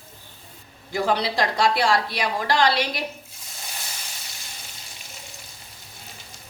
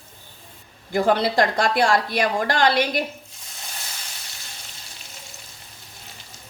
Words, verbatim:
जो हमने तड़का तैयार किया वो डालेंगे।